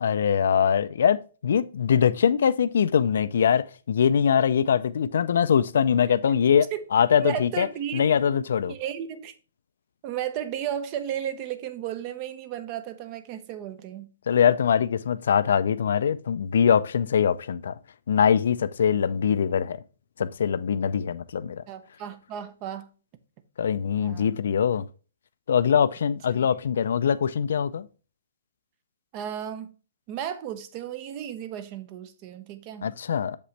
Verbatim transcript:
अरे यार यार, ये डिडक्शन कैसे की तुमने कि यार ये नहीं आ रहा ये काट सकती, इतना तो मैं सोचता नहीं हूँ। मैं कहता हूँ ये आता है तो मैं ठीक तो है, डी नहीं आता तो छोड़ो। यही लेती। मैं तो डी ऑप्शन ले लेती, लेकिन बोलने में ही नहीं बन रहा था, तो मैं कैसे बोलती हूँ। चलो यार, तुम्हारी किस्मत साथ आ गई तुम्हारे, तुम बी ऑप्शन सही ऑप्शन था। नाइल ही सबसे लंबी रिवर है, सबसे लंबी नदी है मतलब मेरा। वाह वाह वाह। कोई नहीं, जीत हाँ। रही हो। तो अगला ऑप्शन, अगला ठीक है। ऑप्शन कह रहा हूँ, अगला क्वेश्चन क्या होगा? अम, मैं पूछती हूँ, इजी इजी क्वेश्चन पूछती हूँ, ठीक है। अच्छा,